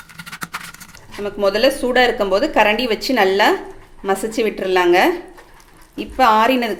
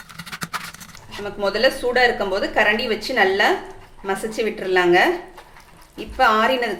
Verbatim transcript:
நமக்கு முதல்ல சூடாக இருக்கும்போது கரண்டி வச்சு நல்லா மசிச்சு விட்டுறலாங்க. இப்போ ஆறினது